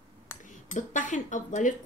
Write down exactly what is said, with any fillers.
بالطحن أفضل.